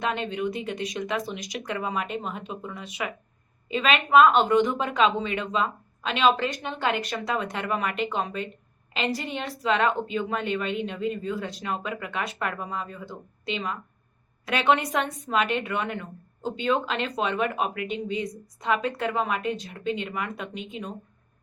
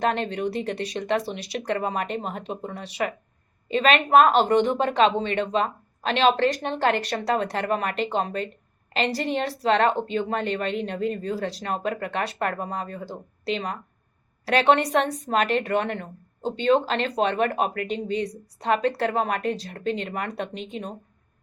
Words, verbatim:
અને વિરોધી ગતિશીલતા સુનિશ્ચિત કરવા માટે મહત્વપૂર્ણ છે. ઇવેન્ટમાં અવરોધો પર કાબૂ મેળવવા અને ઓપરેશનલ કાર્યક્ષમતા વધારવા માટે કોમ્બેટ એન્જિનિયર્સ દ્વારા ઉપયોગમાં લેવાયેલી નવીન વ્યૂહરચનાઓ પર પ્રકાશ પાડવામાં આવ્યો હતો. તેમાં રેકોનિસન્સ માટે ડ્રોનનો ઉપયોગ અને ફોરવર્ડ ઓપરેટિંગ બેઝ સ્થાપિત કરવા માટે ઝડપી નિર્માણ તકનીકીનો